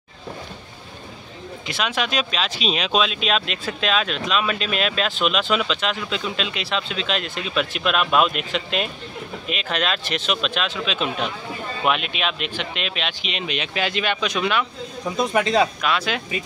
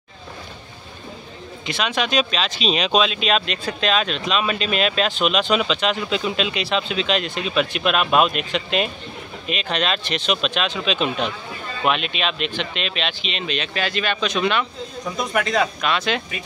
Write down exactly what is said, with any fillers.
किसान साथियों, प्याज की यह क्वालिटी आप देख सकते हैं। आज रतलाम मंडी में यह प्याज सोलह सौ पचास रुपये क्विंटल के हिसाब से बिका है। जैसे कि पर्ची पर आप भाव देख सकते हैं एक हज़ार छः सौ पचास रुपये क्विंटल। क्वालिटी आप देख सकते हैं प्याज की। इन भैया प्याज जी में आपका शुभ नाम? संतोष पाटीदार। कहाँ से?